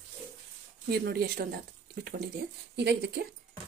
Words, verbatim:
ನೀರು ನೋಡಿ ಎಷ್ಟೊಂದು ಇಟ್ಕೊಂಡಿದೆ. ಈಗ ಇದಕ್ಕೆ